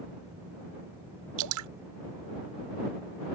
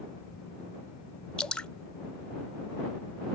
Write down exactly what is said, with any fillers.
(no speech)